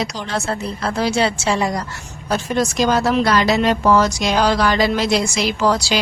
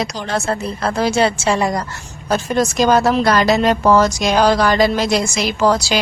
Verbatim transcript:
थोड़ा सा देखा तो मुझे अच्छा लगा और फिर उसके बाद हम गार्डन में पहुंच गए और गार्डन में जैसे ही पहुंचे